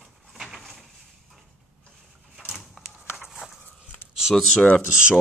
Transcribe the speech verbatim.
So let's say I have to solve